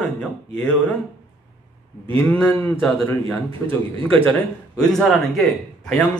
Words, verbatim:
은요, 예언은 믿는 자들을 위한 표적이에요. 그러니까 있잖아요, 은사라는 게 방향